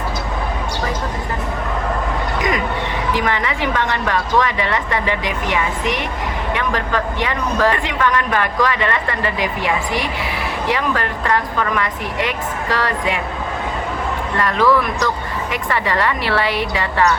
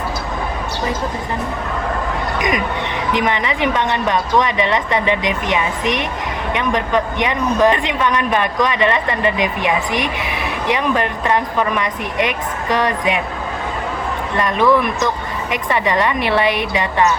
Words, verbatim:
Di mana simpangan baku adalah standar deviasi yang, berpe, yang bersimpangan baku adalah standar deviasi yang bertransformasi X ke Z. Lalu untuk X adalah nilai data